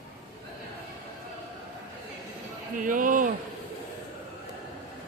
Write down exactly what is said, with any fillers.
അയ്യോ